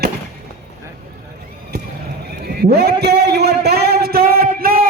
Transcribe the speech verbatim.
Okay, your time start now.